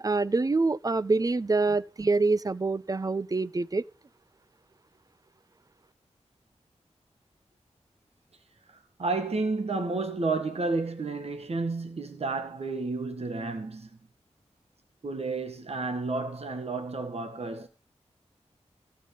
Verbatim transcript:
Uh, do you uh, believe the theories about uh, how they did it? I think the most logical explanations is that we used ramps, pulleys, and lots and lots of workers.